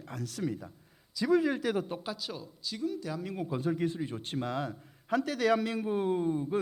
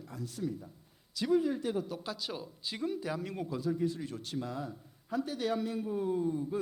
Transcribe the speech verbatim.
않습니다. 집을 지을 때도 똑같죠. 지금 대한민국 건설 기술이 좋지만 한때 대한민국은